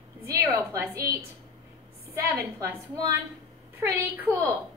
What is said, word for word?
zero plus eight, seven plus one. Pretty cool.